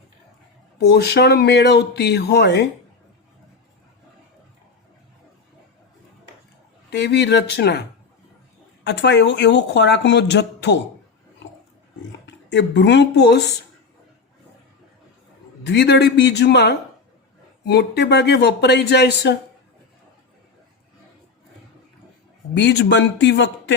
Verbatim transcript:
પોષણ મેળવતી હોય તેવી રચના અથવા એવો એવો ખોરાકનો જથ્થો એ ભ્રૂણપોષ દ્વિદળી બીજમાં મોટે ભાગે વપરાઈ જાય છે બીજ બનતી વખતે